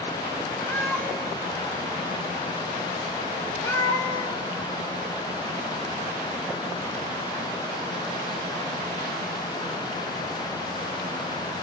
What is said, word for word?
(no speech)